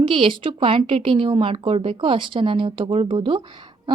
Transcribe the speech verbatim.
ನಿಮಗೆ ಎಷ್ಟು ಕ್ವಾಂಟಿಟಿ ನೀವು ಮಾಡ್ಕೊಳ್ಬೇಕೋ ಅಷ್ಟನ್ನು ನೀವು ತೊಗೊಳ್ಬೋದು.